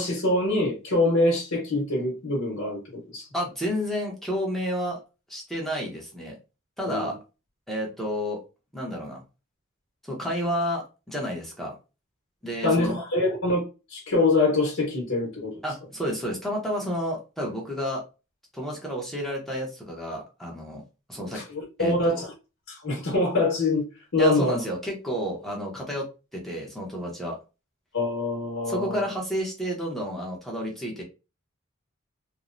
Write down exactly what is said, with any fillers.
想に共鳴して聞いてる部分があるってことですか？あ、全然共鳴はしてないですね。ただ、うん、えっと、なんだろうな。そう、会話じゃないですか。で、その英語の教材として聞いてるってことですか？あ、そうです、そうです。たまたまその、多分僕が友達から教えられたやつとかが、あの、そのさっき、友達、えー、友達に。いや、そうなんですよ。結構、あの、偏ってて、その友達は。あそこから派生して、どんどん、あの、たどり着いて